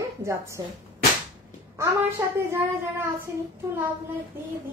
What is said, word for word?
যাচ্ছে। আমার সাথে যারা যারা আছেন একটু লাভ লাইক দিয়ে